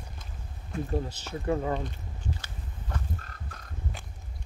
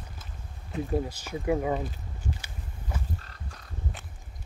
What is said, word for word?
이거는 실컷 나온